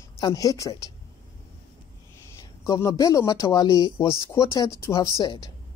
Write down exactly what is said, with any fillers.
and hatred. Governor Bello Matawalle was quoted to have said,